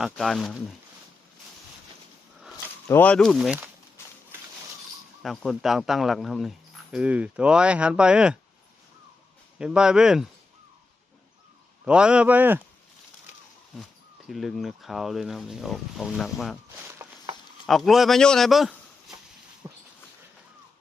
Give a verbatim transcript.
อาการครับนี่ตัวดุนไหมต่างคนต่างตั้งหลักทำนี่เออตัวหันไปเออเห็นไปเป็นตัวเออไปเออที่ลึงเนี่ยขาวเลยนะนี่ออกออกหนักมากเอากล้วยมาโยนให้เบิ้ง